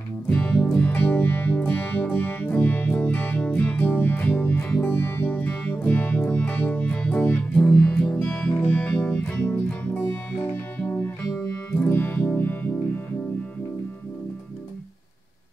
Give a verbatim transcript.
(no speech)